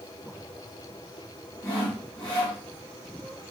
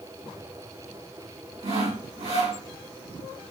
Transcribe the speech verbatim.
(no speech)